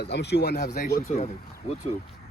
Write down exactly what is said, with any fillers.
I'm sure one have Zayn. What two? What two?